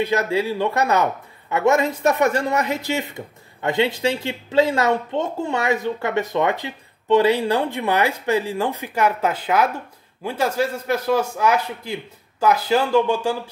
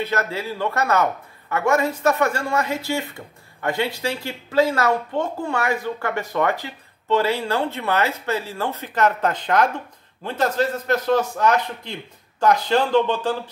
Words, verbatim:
já dele no canal. Agora a gente está fazendo uma retífica. A gente tem que planar um pouco mais o cabeçote, porém não demais, para ele não ficar taxado. Muitas vezes as pessoas acham que taxando ou botando